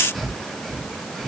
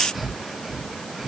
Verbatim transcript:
(no speech)